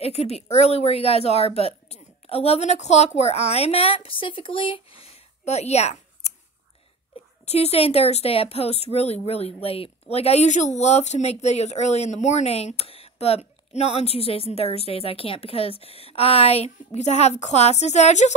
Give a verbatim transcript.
it could be early where you guys are, but eleven o'clock where I'm at specifically. But yeah, Tuesday and Thursday I post really, really late. Like, I usually love to make videos early in the morning, but not on Tuesdays and Thursdays. I can't because I, because I have classes that I just